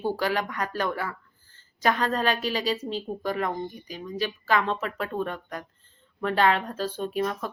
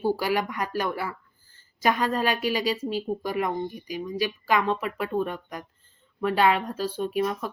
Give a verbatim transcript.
कुकरला भात लावला. चहा झाला की लगेच मी कुकर लावून घेते, म्हणजे कामं पटपट उरकतात. मग डाळ भात असो किंवा फक्त